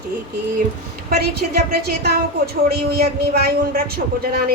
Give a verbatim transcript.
की। परीक्षित जब प्रचेताओं को छोड़ी हुई अग्नि वायु उन वृक्षों को जलाने